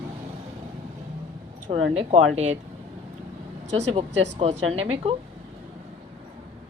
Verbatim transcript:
చూడండి క్వాలిటీ అయితే చూసి బుక్ చేసుకోవచ్చండి మీకు.